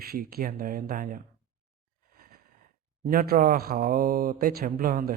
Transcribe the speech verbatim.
sự kiện đời anh ta nhở nhớ cho họ tới chấm luôn